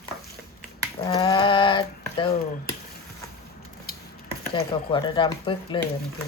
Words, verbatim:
ปลาเต้าใส่ข้าวขวดดำปึ๊กเลยพี่